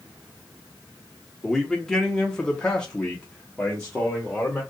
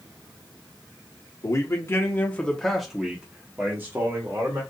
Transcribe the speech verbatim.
We've been getting them for the past week by installing automatic